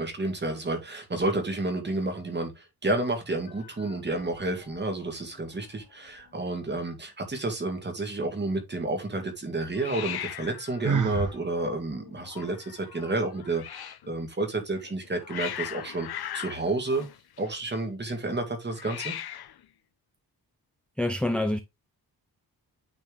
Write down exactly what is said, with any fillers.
Erstrebenswertes, weil man sollte natürlich immer nur Dinge machen, die man gerne macht, die einem gut tun und die einem auch helfen, ne? Also, das ist ganz wichtig. Und, ähm, hat sich das, ähm, tatsächlich auch nur mit dem Aufenthalt jetzt in der Reha oder mit der Verletzung geändert oder, ähm, hast du in letzter Zeit generell auch mit der, ähm, Vollzeitselbstständigkeit gemerkt, dass auch schon zu Hause auch sich schon 'n bisschen verändert hatte das Ganze? Ja, schon. Also, ich